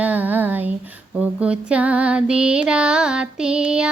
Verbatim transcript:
ওগো চাঁদের রাতে